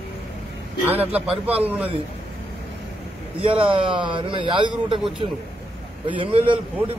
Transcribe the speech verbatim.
ఆయన అట్లా పరిపాలన ఉన్నది. ఇవాళ నిన్న యాదగిరిగుట్టకు వచ్చిండు, ఎమ్మెల్యేలు పోటీ